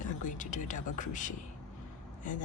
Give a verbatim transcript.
I'm going to do a double crochet.